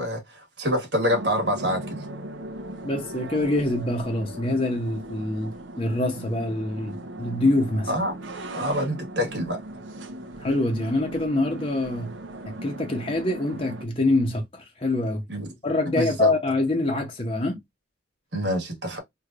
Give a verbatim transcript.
وتسيبها في التلاجة بتاع أربع ساعات كده. بس كده جهزت بقى خلاص، جاهزة لل... للرصة بقى لل- للضيوف مثلا. اه اه بعدين تتاكل بقى. حلوة دي، يعني أنا كده النهاردة أكلتك الحادق وأنت أكلتني المسكر، حلو أوي. المرة الجاية بقى بالظبط. عايزين العكس بقى، ها؟ ماشي اتفقنا.